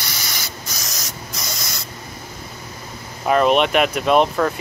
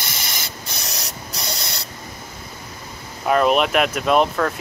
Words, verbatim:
All right, we'll let that develop for a few